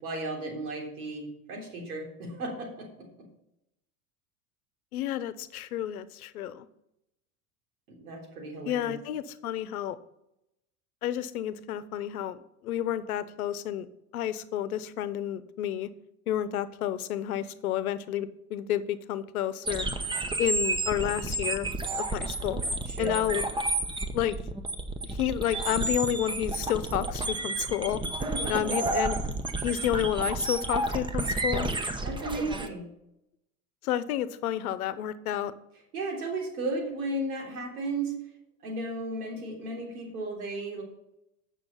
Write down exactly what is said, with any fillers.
Why y'all didn't like the French teacher. Yeah, that's true, that's true. That's pretty Yeah, I hilarious. think it's funny how I just think it's kinda funny how we weren't that close in high school, this friend and me, we weren't that close in high school, eventually, we did become closer in our last year of high school, and Sure. now, like, he like, I'm the only one he still talks to from school, and I mean and he's the only one I still talk to from school. That's amazing. So I think it's funny how that worked out. Yeah, it's always good when that happens. I know many many people, they